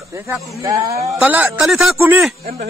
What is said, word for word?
Tala, tali tha kumi.